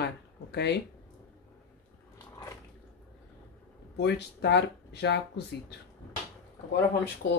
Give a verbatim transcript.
ok? Depois de estar já cozido. Agora vamos colocar